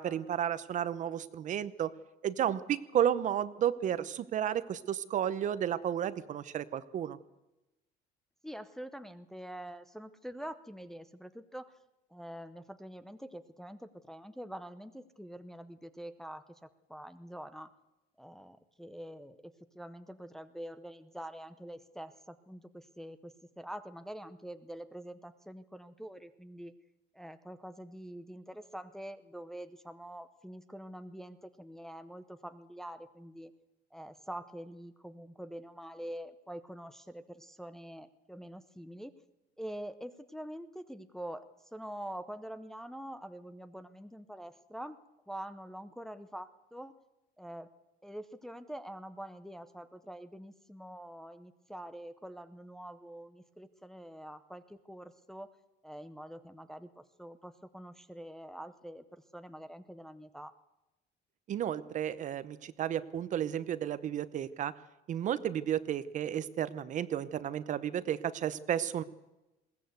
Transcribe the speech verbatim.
per imparare a suonare un nuovo strumento è già un piccolo modo per superare questo scoglio della paura di conoscere qualcuno. Sì, assolutamente, ehm, sono tutte e due ottime idee, soprattutto, ehm, mi ha fatto venire in mente che effettivamente potrei anche banalmente iscrivermi alla biblioteca che c'è qua in zona, ehm, che effettivamente potrebbe organizzare anche lei stessa, appunto, queste queste serate, magari anche delle presentazioni con autori, quindi, ehm, qualcosa di di interessante dove, diciamo, finisco in un ambiente che mi è molto familiare, quindi ehm, so che lì comunque bene o male puoi conoscere persone più o meno simili. E effettivamente ti dico, sono quando ero a Milano avevo il mio abbonamento in palestra, qua non l'ho ancora rifatto, ehm, ed effettivamente è una buona idea, cioè potrei benissimo iniziare con l'anno nuovo un'iscrizione a qualche corso, ehm, in modo che magari posso posso conoscere altre persone, magari anche della mia età. Inoltre, ehm, mi citavi appunto l'esempio della biblioteca, in molte biblioteche esternamente o internamente alla biblioteca c'è spesso un